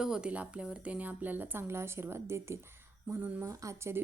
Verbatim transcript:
होतील आपल्यावर, त्याने आपल्याला चांगला आशीर्वाद देतील. म्हणून मग आजच्या दिवशी